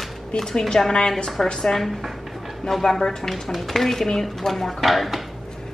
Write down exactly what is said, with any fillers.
between Gemini and this person, November twenty twenty-three. Give me one more card.